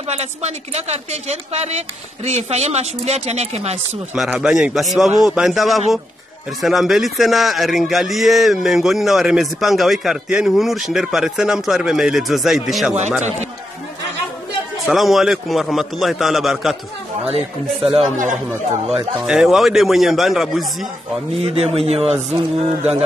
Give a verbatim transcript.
lazima ni kila karte jer pare rifanye mashughuli yanake mazuri. Marhabani basi babo banda babo risana mbeli tena ringalie mengoni na waremezipanga we kartieni hunur shinder pare tena mtu aribe maelezo zaidi inshallah. Marhaba. Assalamu alaykum wa rahmatullahi ta'ala barakatuh. Wa alaykum salam wa rahmatullahi ta'ala. Eh wawe de mwenye mbani rabuzi? Wa mi de mwenye wazungu ganga